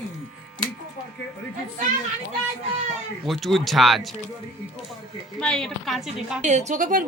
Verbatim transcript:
প্রচুর ঝাঁজ। চোখে